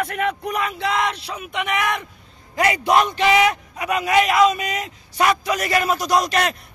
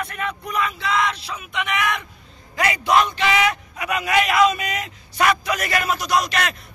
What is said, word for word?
হাসিনা কুলাঙ্গার সন্তানের এই দলকে এবং এই আওয়ামী ছাত্রলীগের মতো দলকে